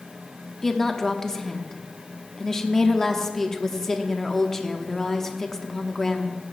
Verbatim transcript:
He had not dropped his hand, and as she made her last speech was sitting in her old chair with her eyes fixed upon the ground.